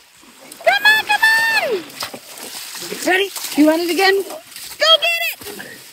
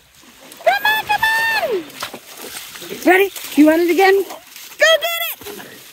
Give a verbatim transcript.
Come on, come on! Ready? You want it again? Go get it!